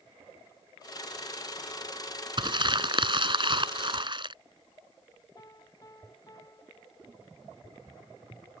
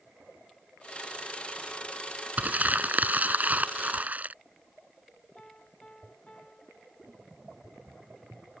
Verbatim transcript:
(no speech)